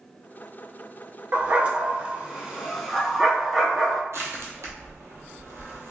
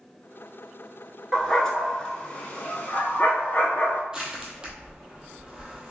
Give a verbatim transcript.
(no speech)